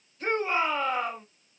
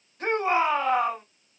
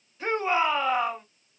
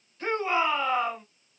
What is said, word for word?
to um